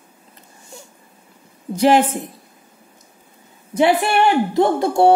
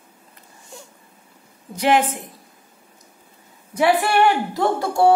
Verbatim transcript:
जैसे जैसे दुग्ध को